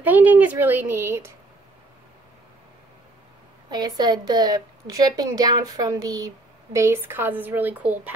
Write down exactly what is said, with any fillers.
Painting is really neat. Like I said, the dripping down from the base causes really cool patterns.